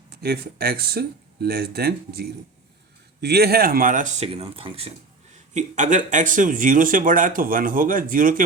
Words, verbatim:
If x less than zero. ये है हमारा सिग्नम फंक्शन कि अगर x जीरो से बड़ा है तो वन होगा, जीरो के